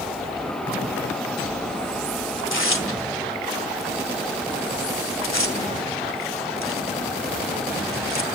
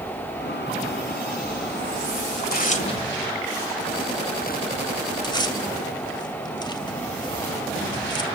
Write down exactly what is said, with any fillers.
(no speech)